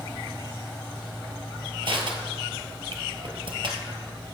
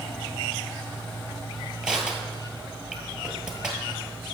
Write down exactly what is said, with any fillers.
(no speech)